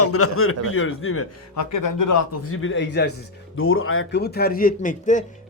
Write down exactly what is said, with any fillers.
kaldıranları evet. biliyoruz değil mi? Hakikaten de rahatlatıcı bir egzersiz. Doğru ayakkabı tercih etmek de